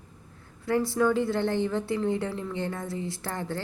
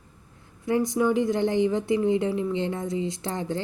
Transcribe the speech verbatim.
friends, ನೋಡಿದ್ರಲ್ಲ ಇವತ್ತಿನ video ನಿಮ್ಗೆ ಏನಾದರೂ ಇಷ್ಟ ಆದರೆ